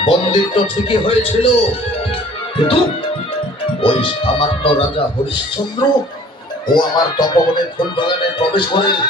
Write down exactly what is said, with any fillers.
বন্দিত্ব ঠিকই হয়েছিল, কিন্তু ওই সামান্য রাজা হরিশ্চন্দ্র ও আমার তপবনের ফুল বাগানে প্রবেশ করে